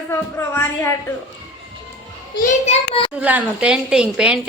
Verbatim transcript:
છોકરો મારી હાટુ ચૂલાનું પેન્ટિંગ પેન્ટિંગ